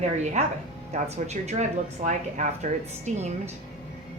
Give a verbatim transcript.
There you have it. That's what your dread looks like after it's steamed